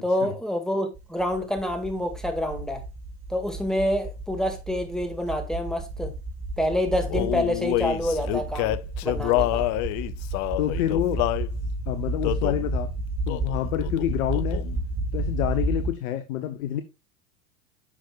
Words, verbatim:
तो अच्छा। वो ग्राउंड का नाम ही मोक्षा ग्राउंड है। तो उसमें पूरा स्टेज वेज बनाते हैं मस्त, पहले ही दस दिन पहले से ही चालू हो जाता है काम बनाने का। तो फिर वो मतलब उस वाले में था, तो वहाँ पर क्योंकि ग्राउंड है तो ऐसे जाने के लिए कुछ है, मतलब इतनी